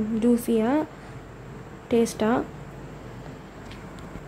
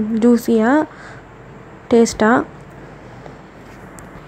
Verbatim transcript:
ஜூஸியாக டேஸ்ட்டாக